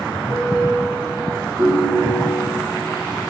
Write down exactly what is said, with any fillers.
(no speech)